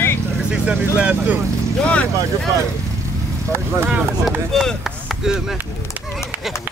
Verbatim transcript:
see some of these last two. Good fight, good fight. Good, man.